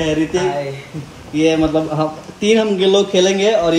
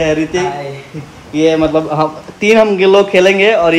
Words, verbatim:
ऋतिक ये मतलब हम तीन हम लोग खेलेंगे और